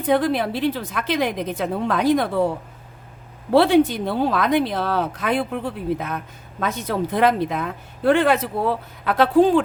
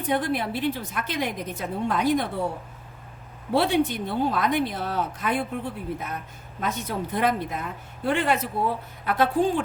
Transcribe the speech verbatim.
적으면 미림 좀 작게 넣어야 되겠죠. 너무 많이 넣어도 뭐든지 너무 많으면 가요불급입니다. 맛이 좀 덜합니다. 요래 가지고 아까 국물